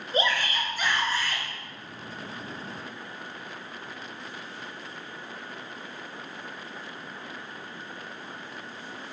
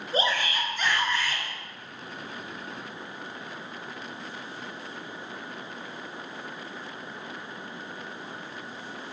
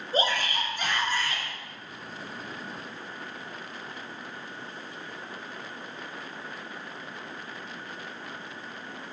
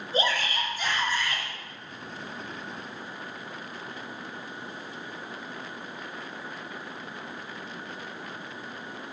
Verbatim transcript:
What are you doing?